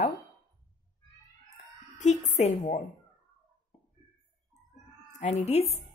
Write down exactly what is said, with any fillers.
thick cell wall and it is